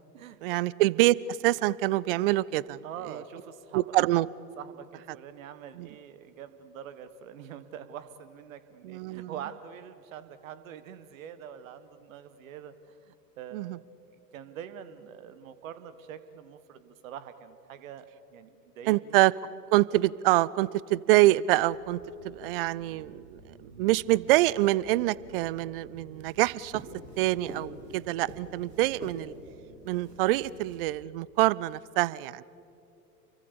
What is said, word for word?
يعني في البيت أساسًا كانوا بيعملوا كده، آه، آآ شوف أصحابك يقارنوك صاحبك بحد. الفلاني عمل إمم. إيه، جاب الدرجة الفلانية وأنت هو أحسن منك من إيه، هو إمم. عنده إيه اللي مش عندك، عنده إيدين زيادة والّا عنده دماغ زيادة؟ آآ اهم. كان دايمًا المقارنة بشكل مُفرط بصراحة، كانت حاجة يعني بتضايقني. أنت ك كنت بت آه، كنت بتتضايق بقى وكنت بتبقى يعني مش متضايق من إنك من من نجاح الشخص التاني أو كده، لأ، أنت متضايق من ال من طريقة ال المقارنة نفسها يعني.